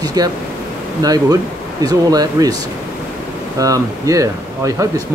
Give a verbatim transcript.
Gap neighbourhood is all at risk. Um, yeah, I hope this